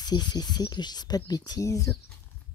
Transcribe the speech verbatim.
C C C, que je dise pas de bêtises.